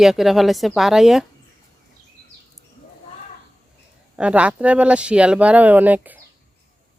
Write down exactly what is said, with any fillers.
ইয়া করে ফেলাইছে পাড়াইয়া। আর রাত্রেবেলা শিয়াল বাড়াও অনেক